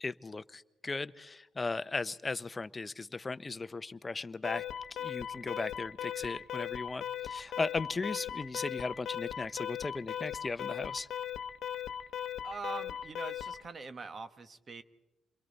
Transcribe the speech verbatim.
it look good, uh, as as the front is, 'cause the front is the first impression. The back, you can go back there and fix it whenever you want. Uh, I'm curious, when you said you had a bunch of knickknacks, like, what type of knickknacks do you have in the house? Um, you know, it's just kinda in my office space.